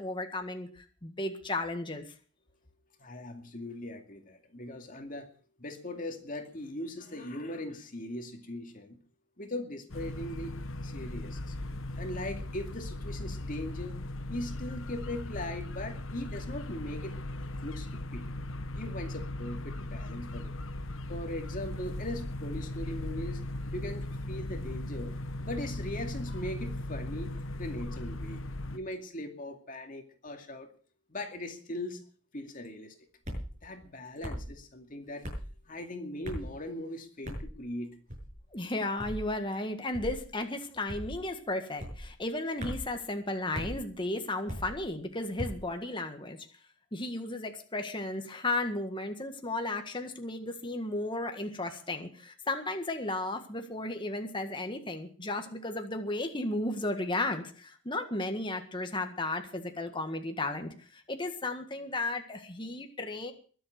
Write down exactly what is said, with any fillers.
overcoming big challenges. I absolutely agree that because and the best part is that he uses the humor in serious situation without dispiriting the serious. And like if the situation is danger, he still kept it light, but he does not make it look stupid. He finds a perfect balance for it. For example, in his police story movies, you can feel the danger, but his reactions make it funny in a natural way. He might slip or panic or shout, but it is still feels realistic. That balance is something that I think many modern movies fail to create. Yeah, you are right. And this and his timing is perfect. Even when he says simple lines, they sound funny because his body language. He uses expressions, hand movements, and small actions to make the scene more interesting. Sometimes I laugh before he even says anything, just because of the way he moves or reacts. Not many actors have that physical comedy talent. It is something that he trained.